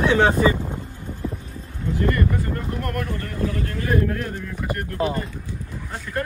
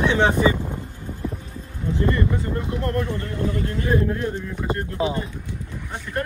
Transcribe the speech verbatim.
Merci. C'est même comment, moi on aurait gagné une rire de lui côté de côté. Ah, c'est